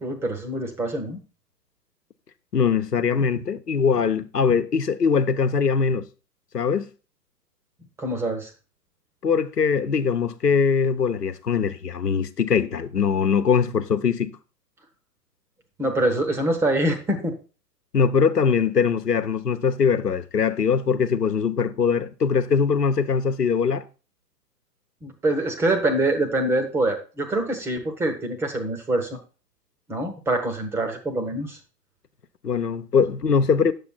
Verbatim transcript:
Uy, pero eso es muy despacio, ¿no? No necesariamente, igual, a ver, y se- igual te cansaría menos, ¿sabes? ¿Cómo sabes? Porque digamos que volarías con energía mística y tal, no, no con esfuerzo físico. No, pero eso, eso no está ahí. No, pero también tenemos que darnos nuestras libertades creativas, porque si fuese un superpoder, ¿tú crees que Superman se cansa así de volar? Pues es que depende, depende del poder. Yo creo que sí, porque tiene que hacer un esfuerzo, ¿no? Para concentrarse por lo menos. Bueno, pues no sé,